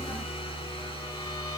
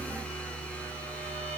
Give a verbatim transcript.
(no speech)